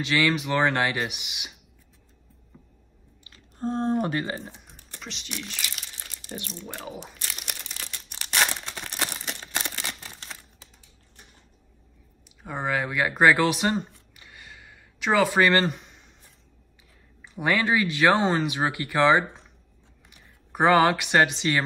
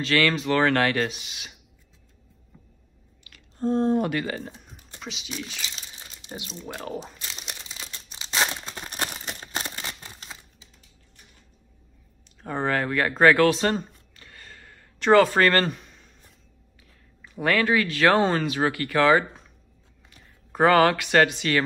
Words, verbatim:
James Laurinaitis. Uh, I'll do that in Prestige as well. All right, we got Greg Olson, Terrell Freeman, Landry Jones rookie card, Gronk, sad to see him